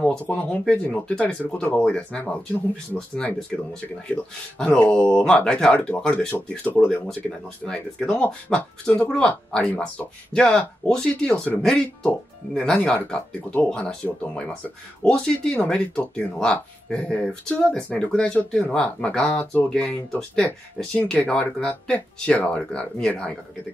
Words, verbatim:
もうそこのホームページに載ってたりすることが多いですね。まあ、うちのホームページ載せてないんですけど、申し訳ないけど。あのー、まあ、大体あるってわかるでしょうっていうところでは申し訳ない、載せてないんですけども、まあ、普通のところはありますと。じゃあ、オーシーティー をするメリットで何があるかっていうことをお話ししようと思います。オーシーティー のメリットっていうのは、えー、普通はですね、緑内障っていうのは、まあ、眼圧を原因として、神経が悪くなって視野が悪くなる。見える範囲が欠けて